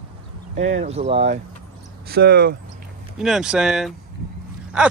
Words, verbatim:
And it was a lie. So, you know what I'm saying?